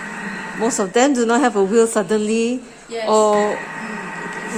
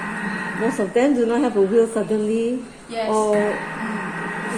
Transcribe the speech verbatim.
Most of them do not have a will suddenly, yes. or